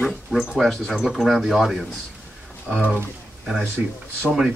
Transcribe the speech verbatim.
re request as I look around the audience, um, and I see so many